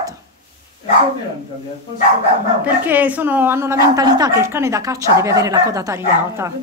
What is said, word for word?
Perché sono, hanno la mentalità che il cane da caccia deve avere la coda tagliata.